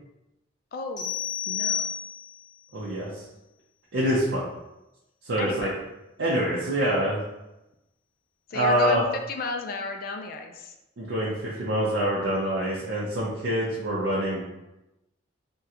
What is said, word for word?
Oh, no. Oh, yes. It is fun. So it's Anyway. like anyways, yeah. So you're going Uh fifty miles an hour down the ice. Going fifty miles an hour down the ice, and some kids were running